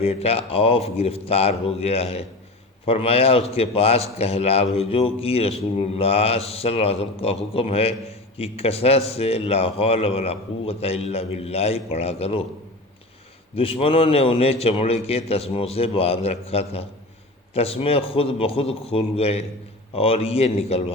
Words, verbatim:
बेटा औफ गिरफ़्तार हो गया है। फरमाया उसके पास कहला भेजो कि रसूलुल्लाह सल्लल्लाहु अलैहि वसल्लम का हुक्म है कि कसरत से ला हौल वला कुव्वत इल्ला बिल्लाह पढ़ा करो। दुश्मनों ने उन्हें चमड़े के तस्मों से बांध रखा था। तस्मे खुद ब खुद खुल गए और ये निकल